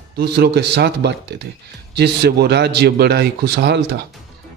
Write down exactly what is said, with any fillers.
दूसरों के साथ बांटते थे, जिससे वो राज्य बड़ा ही खुशहाल था।